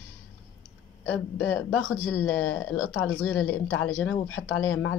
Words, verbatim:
باخد القطعة الصغيرة اللي قمتها على جنب وبحط عليها معلقة